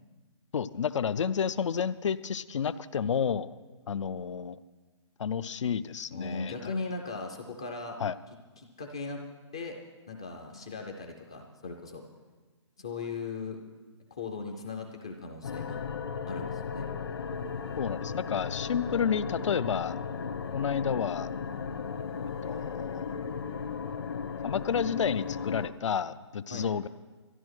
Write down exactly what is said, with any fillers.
そうですね。だから全然その前提知識なくても、あの楽しいですおーね。逆になんかそこからはい。き、きっかけになって、なんか調べたりとか、それこそ、そういう行動につながってくる可能性もあるんですよね。そうなんです。なんかシンプルに、例えば、この間は、えっと、鎌倉時代に作られた仏はいはい。像が